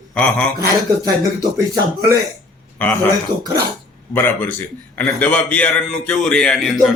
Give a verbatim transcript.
કારકર્તા નથી તો પૈસા મળે મળે તો ખરા. બરાબર છે. અને દવા બિયારણ નું કેવું રહે આની અંદર?